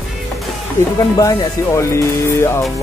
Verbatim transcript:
Itu kan banyak sih oli, ya Allah.